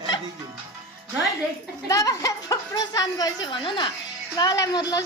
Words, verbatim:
बाबालाई प्रोत्साहन गर्छु भन न बाबालाई मतलब